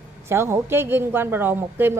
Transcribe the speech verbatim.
Sở hữu trái Ginwan Pro một kim